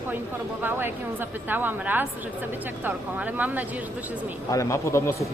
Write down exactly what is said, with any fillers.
poinformowała, jak ją zapytałam raz, że chce być aktorką, ale mam nadzieję, że to się zmieni. Ale ma podobno